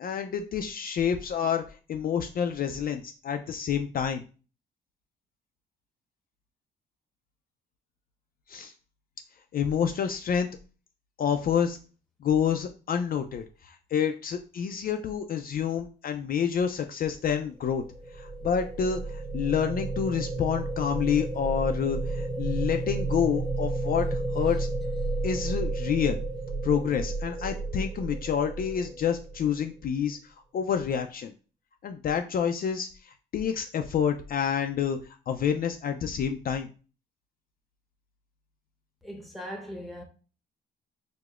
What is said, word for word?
and this shapes our emotional resilience at the same time. Emotional strength offers goes unnoted. It's easier to assume and measure success than growth. But uh, learning to respond calmly or uh, letting go of what hurts is real progress. And I think maturity is just choosing peace over reaction. And that choices takes effort and uh, awareness at the same time. Exactly. Yeah.